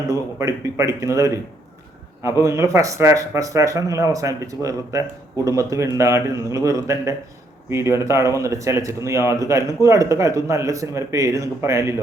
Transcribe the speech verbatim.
കണ്ടു പഠിപ്പി പഠിക്കുന്നത് അവർ. അപ്പോൾ നിങ്ങൾ ഫസ്റ്റ് റാഷൻ ഫസ്റ്റ് റാഷൻ നിങ്ങൾ അവസാനിപ്പിച്ച് വെറുതെ കുടുംബത്ത് വിണ്ടാണ്ടിരുന്നു. നിങ്ങൾ വെറുതെ എൻ്റെ വീഡിയോൻ്റെ താഴെ വന്നിട്ട് ചിലച്ചിട്ടൊന്നും യാതൊരു കാര്യം. നിങ്ങൾക്ക് ഒരു അടുത്ത കാലത്തൊന്നും നല്ല സിനിമയുടെ പേര് നിങ്ങൾക്ക് പറയാനില്ലല്ലോ.